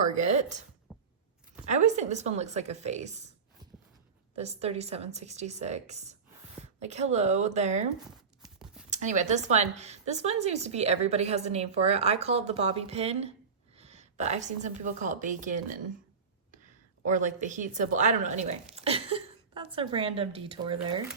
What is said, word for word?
Target. I always think this one looks like a face. This thirty-seven sixty-six. Like, hello there. Anyway, this one, this one seems to be, everybody has a name for it. I call it the bobby pin, but I've seen some people call it bacon and, or like the heat symbol. I don't know. Anyway, that's a random detour there.